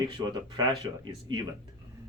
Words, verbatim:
make sure the pressure is even.